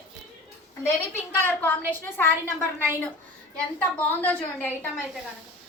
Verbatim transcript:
Baby pink colour combination, sari number nine. ఎంత బాగుందో చూడండి ఐటమ్ అయితే కనుక.